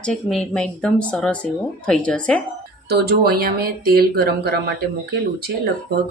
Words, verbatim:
એક મિનિટમાં એકદમ સરસ એવો થઈ જશે। તો જો અહીંયા મેં તેલ ગરમ કરવા માટે મૂકેલું છે, લગભગ